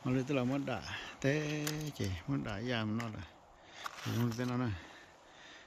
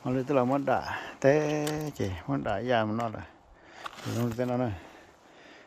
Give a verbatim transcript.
nó lấy tức là món đã té chỉ món đã già mà nó là thì nó tên nó này